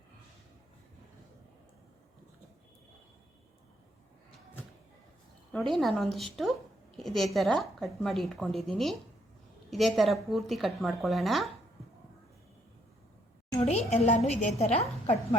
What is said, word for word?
ನೋಡಿ ನಾನೊಂದಿಷ್ಟು ಇದೇ ಥರ ಕಟ್ ಮಾಡಿ ಇಟ್ಕೊಂಡಿದ್ದೀನಿ. ಇದೇ ಥರ ಪೂರ್ತಿ ಕಟ್ ಮಾಡ್ಕೊಳ್ಳೋಣ. ನೋಡಿ ಎಲ್ಲನೂ ಇದೇ ಥರ ಕಟ್ ಮಾಡಿ